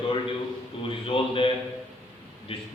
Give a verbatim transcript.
told you to resolve the dispute.